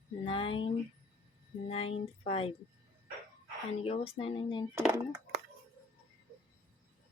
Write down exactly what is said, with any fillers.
nine nine five. Hani gawas nine nine nine five na?